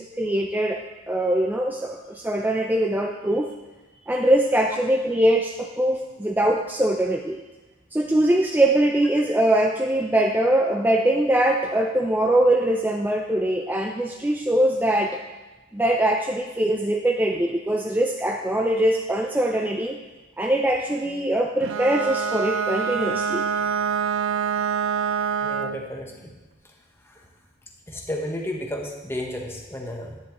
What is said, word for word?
created, uh, you know, cer- certainty without proof, and risk actually creates a proof without certainty. So choosing stability is uh, actually better, betting that uh, tomorrow will resemble today, and history shows that that actually fails repeatedly because risk acknowledges uncertainty and it actually uh, prepares us for it continuously. Yeah, definitely. Stability becomes dangerous when uh,